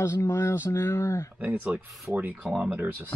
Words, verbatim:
thousand miles an hour? I think it's like forty kilometers a